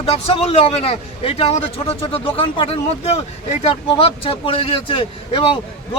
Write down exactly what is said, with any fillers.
ব্যবসা বললে হবে না, এইটা আমাদের ছোট ছোট দোকানপাটের মধ্যেও এইটার প্রভাব পড়ে গিয়েছে এবং